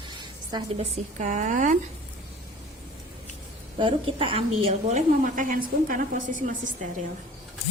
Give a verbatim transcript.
Setelah dibersihkan, baru kita ambil. Boleh memakai handscoon karena posisi masih steril.